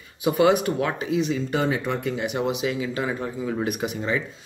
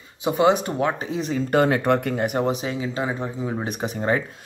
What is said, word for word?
So first, what is inter-networking? As I was saying, inter-networking we'll be discussing, right?